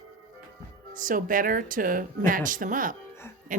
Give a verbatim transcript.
So better to match them up.